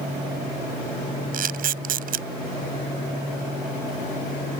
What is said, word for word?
(no speech)